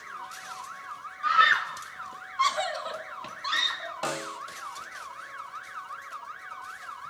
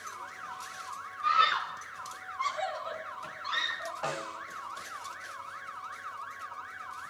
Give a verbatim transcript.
(no speech)